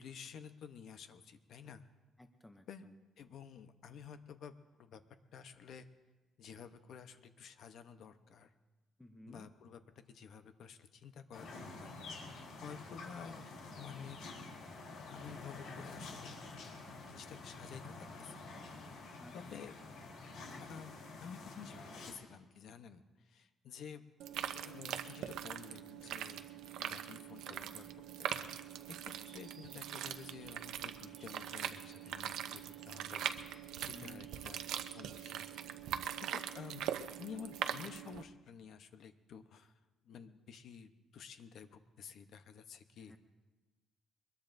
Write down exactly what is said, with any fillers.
Solution এ তো নিয়ে আসা উচিত, তাই না? একদম, বে একদম। এবং আমি হয়তোবা পুরো ব্যাপারটা আসলে যেভাবে করে আসলে একটু সাজানো দরকার হু, হু। বা পুরো ব্যাপারটাকে যেভাবে করে আসলে চিন্তা করা দরকার, হয়তোবা মানে আমি ওভাবে করে আসলে জিনিসটাকে সাজাইতে পারতেছি না। তবে আচ্ছা। আ আমি একটা জিনিস ভাবতেছিলাম কি জানেন? যে মানে আপনি যেটা বললেন যে যখন ফোনটা ব্যবহার করতে, এক্ষেত্রে কিন্তু দেখা যাবে যে আমাকে দুই টা মোবাইল একসাথে নিয়ে আসতে হতে হবে। সেটা হুম, একটা সমস্যা। কিন্তু আম আমি আমার ঘুমের সমস্যাটা নিয়ে আসলে একটু মানে বেশি দুশ্চিন্তায় ভুগতেছি। দেখা যাচ্ছে কি হ্যাঁ,